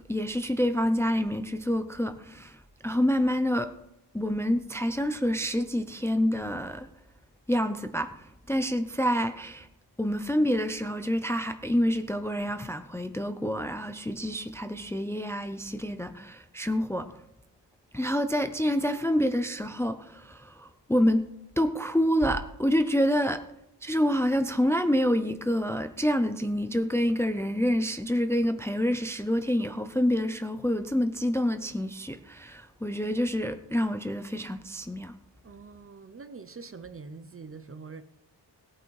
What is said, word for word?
也是去对方家里面去做客，然后慢慢的我们才相处了十几天的样子吧，但是在我们分别的时候，就是他还因为是德国人要返回德国，然后去继续他的学业啊一系列的生活，然后在竟然在分别的时候我们都哭了，我就觉得就是我好像从来没有一个这样的经历，就跟一个人认识，就是跟一个朋友认识十多天以后分别的时候会有这么激动的情绪，我觉得就是让我觉得非常奇妙。哦，那你是什么年纪的时候认